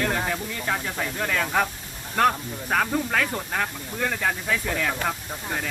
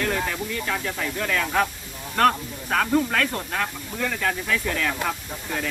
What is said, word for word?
เลยแต่พรุ่งนี้อาจารย์จะใส่เสื้อแดงครับเนาะสามทุ่มไลฟ์สดนะครับเพื่อนอาจารย์จะใช้เสื้อแดงครับเสื้อแดง